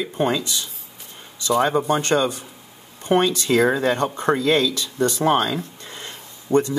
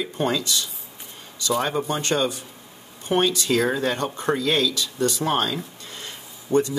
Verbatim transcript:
points. So I have a bunch of points here that help create this line with